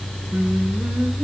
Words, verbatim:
Mm-hmm.